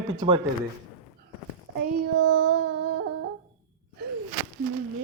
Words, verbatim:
పిచ్చి పట్టేది. అయ్యో